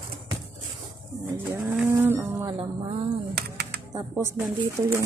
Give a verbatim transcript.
Ayan ang malaman. Tapos nandito yung